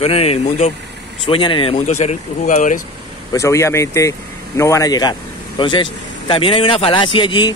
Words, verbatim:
En el mundo, sueñan en el mundo ser jugadores, pues obviamente no van a llegar. Entonces, también hay una falacia allí